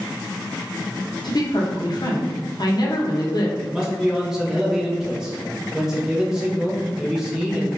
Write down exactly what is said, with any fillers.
To be perfectly frank, I never really lived. It must be on some elevated place. Once a given signal may be seen in